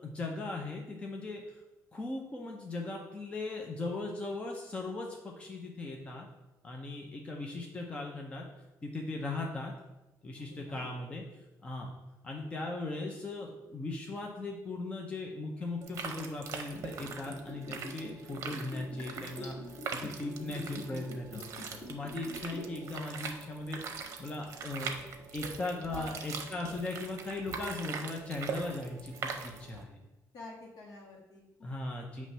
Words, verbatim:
जगा आहे तिथे म्हणजे खूप म्हणजे जगातले जवळ-जवळ सर्वच पक्षी तिथे येतात आणि एका विशिष्ट कालखंडात तिथे ते राहतात, विशिष्ट काळामध्ये हां. आणि त्यावेळेस विश्वातले पूर्ण जे मुख्य-मुख्य फोटोग्राफर येतात आणि त्याचे फोटो घेण्याचे, त्यांना तिथे टिपण्याचे प्रयत्न करतात. माझी इच्छा आहे की एकदा माझ्या इच्छामध्ये मला अ, एकटा का एकटा असू द्या किंवा काही लोकांसोबत मला चायनाला जायची खूप इच्छा आहे. त्या ठिकाणावरती खूप हां, जी